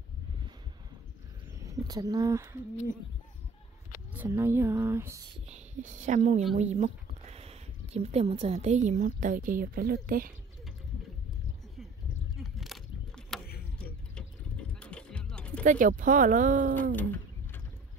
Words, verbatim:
真那真那ya xa mông nhà mông gì mông chỉ tìm một giờ tới gì mông tới chỉ phải lướt té tới chỗพ่อluôn